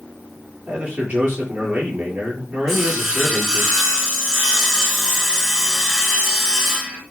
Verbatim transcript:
Neither Sir Joseph nor Lady Maynard, nor any of the servants